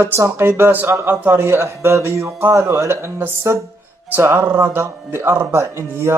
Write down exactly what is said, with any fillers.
التنقيبات الأثرية أحبابي، يقال على أن السد تعرض لأربع انهيارات